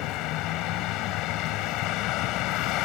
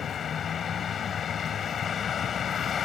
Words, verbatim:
(no speech)